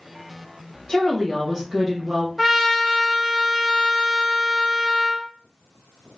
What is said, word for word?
Charlie all was good and well.